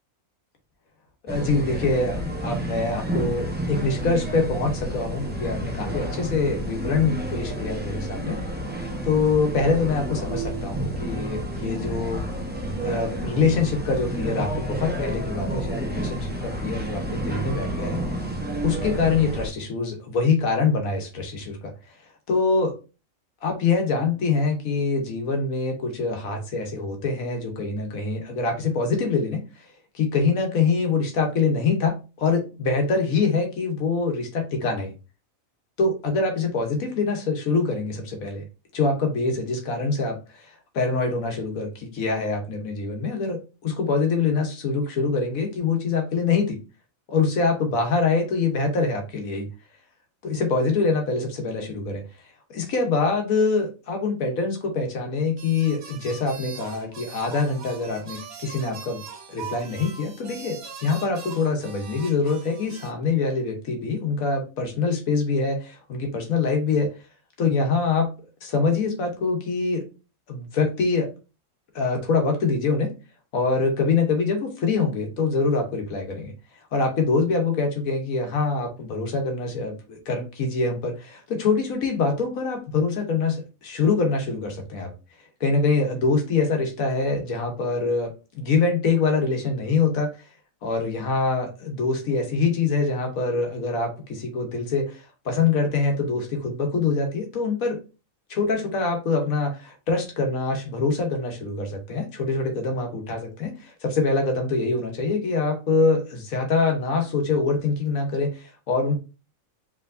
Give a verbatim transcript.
अ, जी देखिए, अब मैं आपको एक निष्कर्ष पे पहुँच सका हूँ कि आपने काफ़ी अच्छे से विवरण पेश किया है मेरे सामने। तो पहले तो मैं आपको समझ सकता हूँ कि ये जो अ, रिलेशनशिप का जो फ़ियर आपने बहुत पहले की बात है, शायद रिलेशनशिप का फ़ियर जो आपके दिल में बैठ गया है, उसके कारण ये ट्रस्ट इश्यूज़ वही कारण बना है इस ट्रस्ट इश्यूज़ का। तो आप यह जानती हैं कि जीवन में कुछ हादसे ऐसे होते हैं जो कहीं न कहीं अगर आप इसे पॉज़िटिव ले लें कि कहीं न कहीं वो रिश्ता आपके लिए नहीं था और बेहतर ही है कि वो रिश्ता टिका नहीं। तो अगर आप इसे पॉज़िटिव लेना स शुरू करेंगे सबसे पहले, जो आपका बेस है, जिस कारण से आप पैरानॉइड होना शुरू कर कि किया है आपने अपने जीवन में, अगर उसको पॉज़िटिव लेना शुरू शुरू करेंगे कि वो चीज़ आपके लिए नहीं थी और उससे आप बाहर आए तो ये बेहतर है आपके लिए ही। तो इसे पॉज़िटिव लेना पहले सबसे पहले शुरू करें। इसके बाद आप उन पैटर्न्स को पहचानें कि जैसा आपने कहा कि आधा घंटा अगर आपने किसी ने आपका रिप्लाई नहीं किया, तो देखिए यहाँ पर आपको थोड़ा समझने की ज़रूरत है कि सामने वाले व्यक्ति भी उनका पर्सनल स्पेस भी है, उनकी पर्सनल लाइफ़ भी है। तो यहाँ आप समझिए इस बात को कि व्यक्ति अ, थोड़ा वक़्त दीजिए उन्हें और कभी न कभी जब वो फ्री होंगे, तो ज़रूर आपको रिप्लाई करेंगे। और आपके दोस्त भी आपको कह चुके हैं कि हाँ, आप भरोसा करना श कर कीजिए हम पर। तो छोटी-छोटी बातों पर आप भरोसा करना स शुरू करना शुरू कर सकते हैं आप। कहीं न कहीं दोस्ती ऐसा रिश्ता है जहाँ पर गिव एंड टेक वाला रिलेशन नहीं होता और यहाँ दोस्ती ऐसी ही चीज़ है जहाँ पर अगर आप किसी को दिल से पसंद करते हैं, तो दोस्ती खुद ब खुद हो जाती है। तो उन पर छोटा-छोटा आप अपना ट्रस्ट करना, श भरोसा करना शुरू कर सकते हैं। छोटे-छोटे कदम आप उठा सकते हैं। सबसे पहला कदम तो यही होना चाहिए कि आप ज़्यादा ना सोचें, ओवरथिंकिंग ना करें और